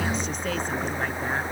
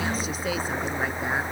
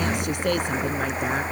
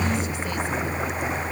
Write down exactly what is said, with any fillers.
to say something like that.